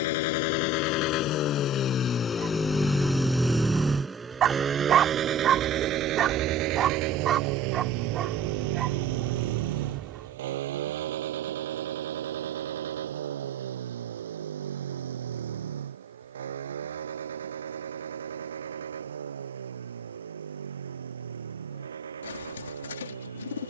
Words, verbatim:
(no speech)